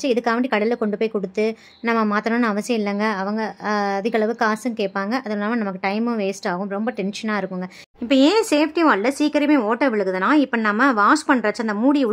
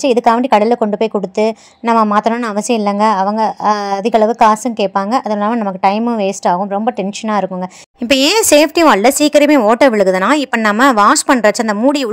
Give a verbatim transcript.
சரி இதுக்காண்டி கடையில் கொண்டு போய் கொடுத்து நம்ம மாற்றணும்னு அவசியம் இல்லைங்க. அவங்க அதிக அளவு காசும் கேட்பாங்க, அது இல்லாமல் நமக்கு டைமும் வேஸ்ட் ஆகும், ரொம்ப டென்ஷனாக இருக்குங்க. இப்போ ஏன் சேஃப்டி வாலில் சீக்கிரமே ஓட்டை விழுகுதுன்னா, இப்போ நம்ம வாஷ் பண்ணுறச்சு அந்த மூடி